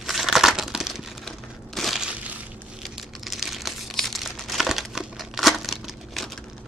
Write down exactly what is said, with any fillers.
(no speech)